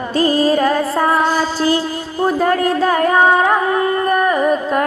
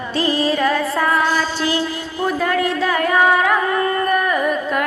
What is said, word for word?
तीर साची उधड़ी दया रंग